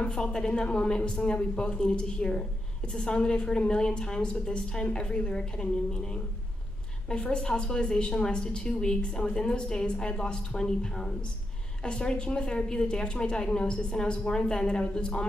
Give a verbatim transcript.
I felt that in that moment it was something that we both needed to hear. It's a song that I've heard a million times, but this time every lyric had a new meaning. My first hospitalization lasted two weeks, and within those days I had lost twenty pounds. I started chemotherapy the day after my diagnosis, and I was warned then that I would lose all my